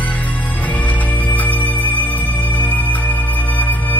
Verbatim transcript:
(no speech)